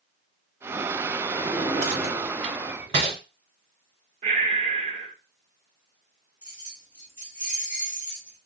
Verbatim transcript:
(no speech)